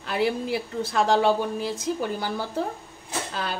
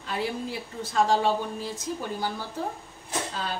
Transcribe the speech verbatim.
আর এমনি একটু সাদা লবণ নিয়েছি পরিমাণ মতো, আর